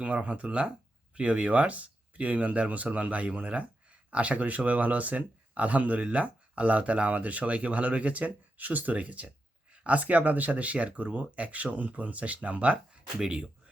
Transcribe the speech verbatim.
রহমতুল্লাহ। প্রিয় ভিউয়ার্স, প্রিয় ইমানদার মুসলমান ভাই বোনেরা, আশা করি সবাই ভালো আছেন। আলহামদুলিল্লাহ, আল্লাহ তাআলা আমাদের সবাইকে ভালো রেখেছেন, সুস্থ রেখেছেন। আজকে আপনাদের সাথে শেয়ার করব একশো উনপঞ্চাশ নাম্বার ভিডিও।